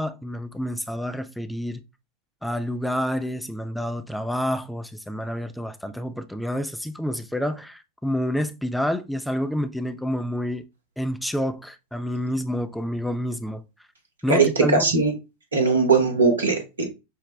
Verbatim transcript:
y me han comenzado a referir a lugares y me han dado trabajos y se me han abierto bastantes oportunidades, así como si fuera como una espiral y es algo que me tiene como muy en shock a mí mismo, conmigo mismo. ¿No? ¿Qué Caíste tal? casi en un buen bucle.